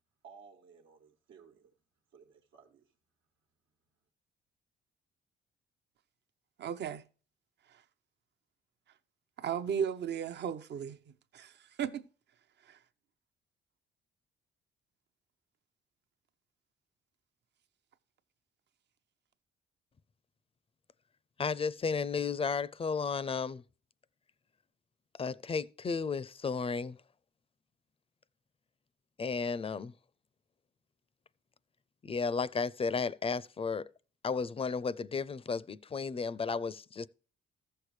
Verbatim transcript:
all in on Ethereum for the next five years. Okay. I'll be over there, hopefully. I just seen a news article on um uh, Take Two is soaring, and um yeah, like I said, I had asked for. I was wondering what the difference was between them, but I was just